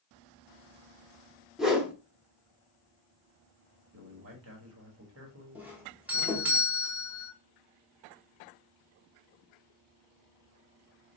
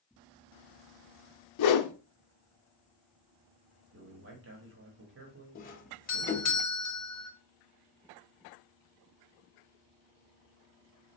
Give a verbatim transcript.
Billy wiped out his rifle carefully.